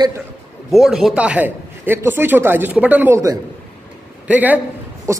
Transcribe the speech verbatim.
board होता है, एक तो स्विच होता है जिसको बटन बोलते हैं, ठीक है, उस